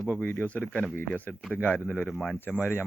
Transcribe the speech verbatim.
ഇപ്പോൾ വീഡിയോസ് എടുക്കാനും വീഡിയോസ് എടുത്തിട്ടും കാര്യമൊന്നുമില്ല. ഒരു മനുഷ്യന്മാർ